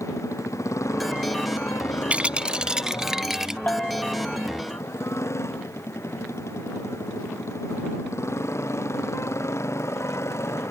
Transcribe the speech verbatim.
(no speech)